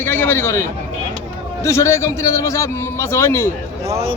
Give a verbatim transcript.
দুশো টাকা কম তিন হাজার মাছ মাছ হয়নি।